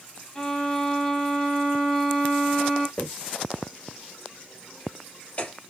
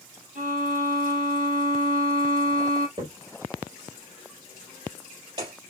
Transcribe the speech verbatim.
(no speech)